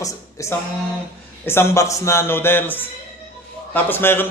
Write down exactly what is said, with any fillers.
Isang isang box na noodles. Tapos mayroon